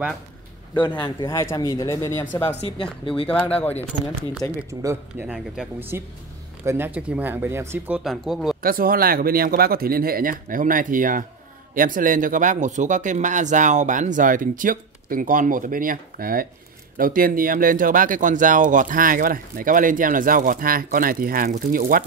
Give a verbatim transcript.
bác. Đơn hàng từ hai trăm nghìn thì lên bên em sẽ bao ship nhé. Lưu ý các bác đã gọi điện không nhắn tin tránh việc trùng đơn, nhận hàng kiểm tra cùng với ship. Cân nhắc trước khi mua hàng bên em ship code toàn quốc luôn. Các số hotline của bên em các bác có thể liên hệ nhé. Ngày hôm nay thì uh, em sẽ lên cho các bác một số các cái mã dao bán rời từng chiếc, từng con một ở bên em. Đấy. Đầu tiên thì em lên cho các bác cái con dao gọt hai các bác này. Đấy, các bác lên cho em là dao gọt hai. Con này thì hàng của thương hiệu Watt